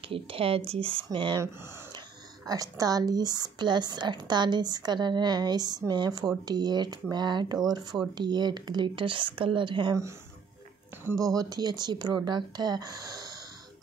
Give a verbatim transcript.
Kit है जिसमें अड़तालीस प्लस अड़तालीस कलर हैं। इसमें अड़तालीस मैट और अड़तालीस ग्लिटर्स कलर हैं। बहुत ही अच्छी प्रोडक्ट है।